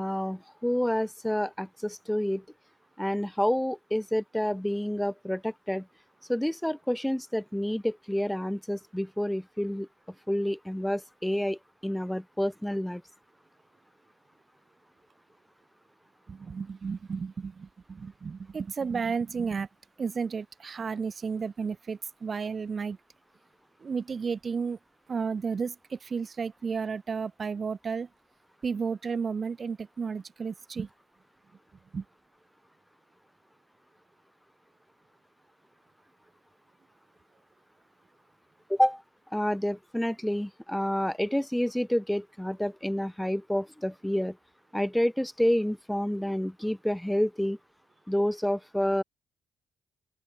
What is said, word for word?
uh, who has uh, access to it, and how is it uh, being uh, protected. So these are questions that need a clear answers before we feel uh, fully immerse A I in our personal lives. It's a balancing act, isn't it? Harnessing the benefits while might mitigating uh, the risk. It feels like we are at a pivotal, pivotal moment in technological history. Uh, definitely. Uh, it is easy to get caught up in the hype of the fear. I try to stay informed and keep a healthy dose of uh,